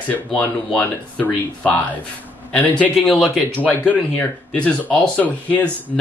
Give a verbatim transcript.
at one one three five. And then taking a look at Dwight Gooden here, this is also his